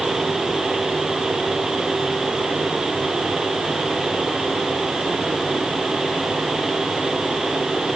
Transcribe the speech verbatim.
(no speech)